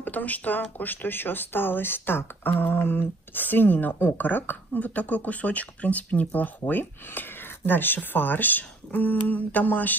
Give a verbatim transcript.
Потому что кое-что еще осталось. Так, эм, свинина окорок. Вот такой кусочек, в принципе, неплохой. Дальше фарш эм, домашний.